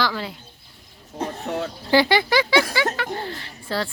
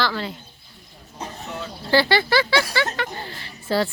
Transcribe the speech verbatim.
มาเลยสดสด